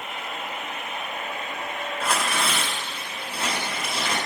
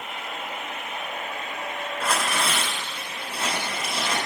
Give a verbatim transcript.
(no speech)